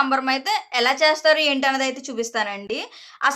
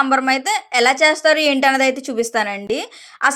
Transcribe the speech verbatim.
సంబరం అయితే ఎలా చేస్తారు ఏంటి అనేది అయితే చూపిస్తానండి.